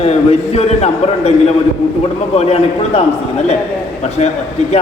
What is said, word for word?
വലിയൊരു നമ്പർ ഉണ്ടെങ്കിലും ഒരു കൂട്ടുകുടുംബം പോലെയാണ് ഇപ്പോഴും താമസിക്കുന്നത് അല്ലേ? പക്ഷെ ഒറ്റയ്ക്ക്